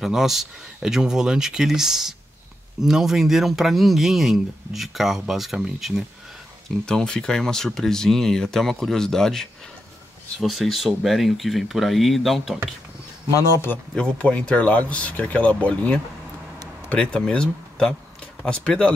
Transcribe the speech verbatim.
para nós é de um volante que eles não venderam para ninguém ainda, de carro basicamente, né? Então fica aí uma surpresinha e até uma curiosidade. Se vocês souberem o que vem por aí, dá um toque. Manopla, eu vou pôr a Interlagos, que é aquela bolinha preta mesmo, tá? As pedaletas